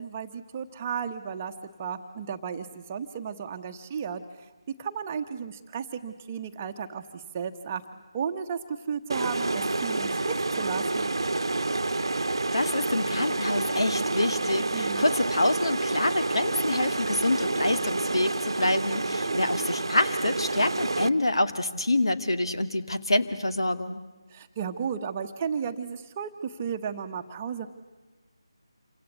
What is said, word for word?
weil sie total überlastet war und dabei ist sie sonst immer so engagiert. Wie kann man eigentlich im stressigen Klinikalltag auf sich selbst achten, ohne das Gefühl zu haben, das Team im Stich zu lassen? Das ist im Krankenhaus echt wichtig. Kurze Pausen und klare Grenzen helfen, gesund und leistungsfähig zu bleiben. Wer auf sich achtet, stärkt am Ende auch das Team natürlich und die Patientenversorgung. Ja gut, aber ich kenne ja dieses Schuldgefühl, wenn man mal Pause